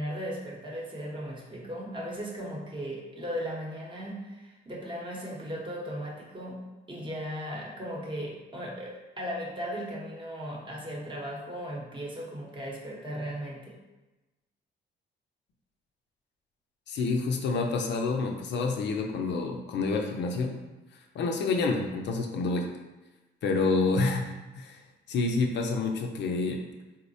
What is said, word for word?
de despertar el cerebro, ¿me explico? A veces como que lo de la mañana de plano es en piloto automático y ya como que o- eh, a la mitad del camino hacia el trabajo empiezo como que a despertar realmente. Sí, justo me ha pasado, me pasaba seguido cuando, cuando iba al gimnasio. Bueno, sigo yendo, entonces cuando voy. Pero sí, sí pasa mucho que